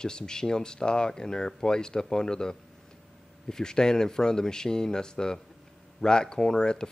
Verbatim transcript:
just some shim stock, and they're placed up under the, if you're standing in front of the machine, that's the right corner at the